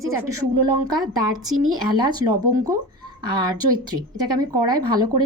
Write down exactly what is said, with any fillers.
চারটে শুকনো লঙ্কা, দারচিনি, এলাচ, লবঙ্গ আর জয়িত্রী। এটাকে আমি কড়াই ভালো করে